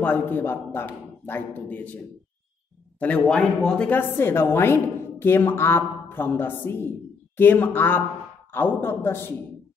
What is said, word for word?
বায়ুকে দায়িত্ব দিয়েছেন। তাহলে ওয়াইন্ড কোথা থেকে আসছে? The wind came up from the sea, came up out of the sea.